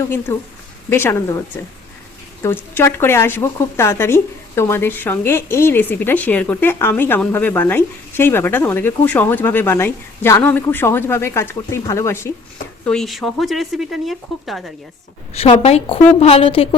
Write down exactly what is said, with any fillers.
কিন্তু বেশ আনন্দ হচ্ছে। তো চট করে আসবো খুব তাড়াতাড়ি তোমাদের সঙ্গে এই রেসিপিটা শেয়ার করতে। আমি কেমনভাবে বানাই সেই ব্যাপারটা তোমাদেরকে খুব সহজভাবে বানাই, জানো আমি খুব সহজভাবে কাজ করতেই ভালোবাসি। তো এই সহজ রেসিপিটা নিয়ে খুব তাড়াতাড়ি আসছি। সবাই খুব ভালো থেকো।